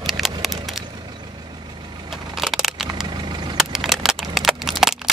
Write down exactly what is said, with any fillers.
(no speech)